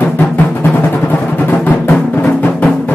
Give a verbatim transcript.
(no speech)